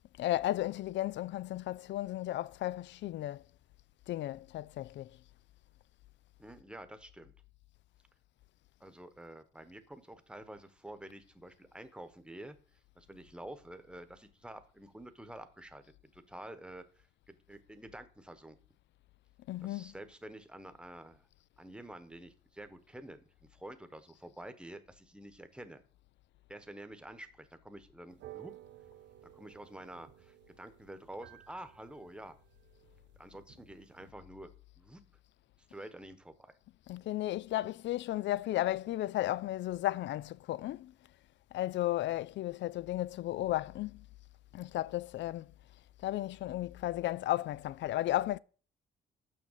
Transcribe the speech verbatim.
Also Intelligenz und Konzentration sind ja auch zwei verschiedene Dinge tatsächlich. Hm, Ja, das stimmt. Also äh, bei mir kommt es auch teilweise vor, wenn ich zum Beispiel einkaufen gehe, dass wenn ich laufe, äh, dass ich total ab, im Grunde total abgeschaltet bin, total äh, ge- in Gedanken versunken. Mhm. Dass selbst wenn ich an, äh, an jemanden, den ich sehr gut kenne, einen Freund oder so, vorbeigehe, dass ich ihn nicht erkenne. Erst wenn er mich anspricht, dann komme ich, dann, hup, dann komme ich aus meiner Gedankenwelt raus und ah, hallo, ja. Ansonsten gehe ich einfach nur hup, straight an ihm vorbei. Okay, nee, ich glaube, ich sehe schon sehr viel, aber ich liebe es halt auch, mir so Sachen anzugucken. Also äh, ich liebe es halt so Dinge zu beobachten. Ich glaube, das, ähm, da bin ich schon irgendwie quasi ganz Aufmerksamkeit. Aber die Aufmerksamkeit